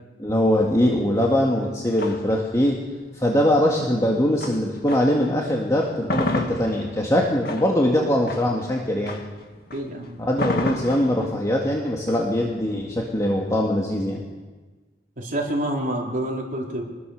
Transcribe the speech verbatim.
اللي هو دقيق ولبن وتسيب الفراخ فيه. فده بقى رشه البقدونس اللي بتكون عليه من اخر ده بتبقى في حته ثانيه كشكل، وبرضه بيديها طعم بصراحه مش هنكر يعني. قد ما بيكون سيبان من الرفاهيات يعني، بس لا بيدي شكل وطعم لذيذ يعني. بس يا اخي ما هم بما انك قلت